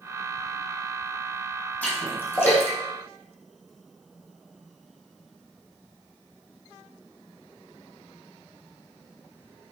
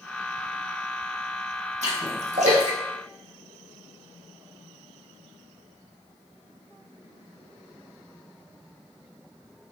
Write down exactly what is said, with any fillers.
(no speech)